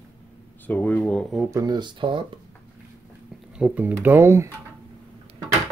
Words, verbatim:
So we will open this top, open the dome.